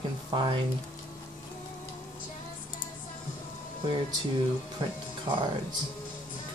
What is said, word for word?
can find where to print the cards.